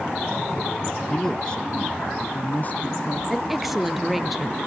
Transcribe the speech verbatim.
Really? Oh, goodness, that's a an excellent arrangement.